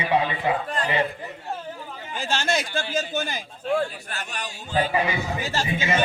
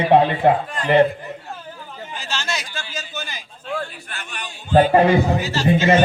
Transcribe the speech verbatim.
तालिका प्लेयर सत्तावीस जिंकण्यासाठी